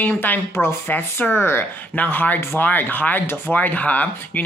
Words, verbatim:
Same time, professor ng Harvard. Harvard, ha?